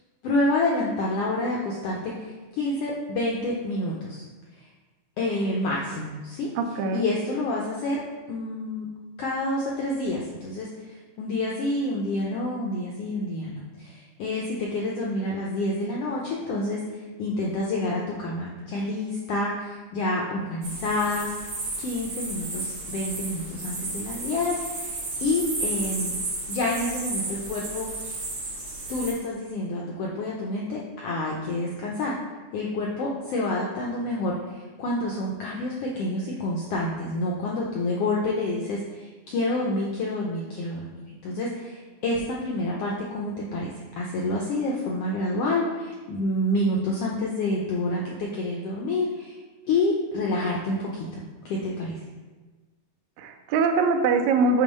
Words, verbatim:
Prueba a adelantar la hora de acostarte quince, veinte minutos eh, máximo, ¿sí? Y Okey. esto lo vas a hacer mm, cada dos a tres días. Entonces, un día sí, un día no, un día sí, un día no. Eh, si te quieres dormir a las diez de la noche, entonces intentas llegar a tu cama ya lista, ya organizada, quince minutos, veinte minutos antes de las diez y eh, ya en ese momento el cuerpo, tú le estás diciendo a tu cuerpo y a tu mente, hay que descansar. El cuerpo se va adaptando mejor cuando son cambios pequeños y constantes, no cuando tú de golpe le dices, quiero dormir, quiero dormir, quiero dormir. Entonces, esta primera parte, ¿cómo te parece? Hacerlo así de forma gradual, minutos antes de tu hora que te quieres dormir y relajarte un poquito. ¿Qué te parece? Yo creo que me parece muy